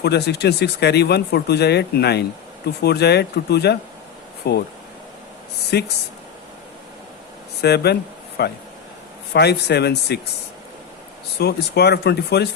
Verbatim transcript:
four जा sixteen, six carry one, four two जा eight, nine, two four जा eight, two two जा four, six seven five, five seven six. So square of twenty-four is